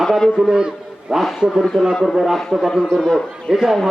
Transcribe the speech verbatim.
আগামী দিনের রাষ্ট্র পরিচালনা করব, রাষ্ট্র গঠন করব, এটাই